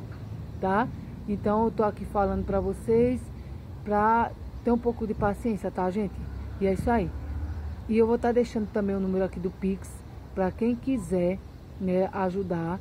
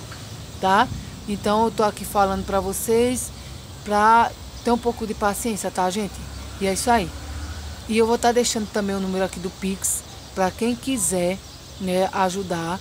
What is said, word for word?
tá? Então eu tô aqui falando pra vocês pra ter um pouco de paciência, tá, gente? E é isso aí. E eu vou estar deixando também o número aqui do Pix para quem quiser, né, ajudar.